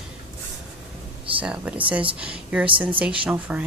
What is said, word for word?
So, but it says, you're a sensational friend.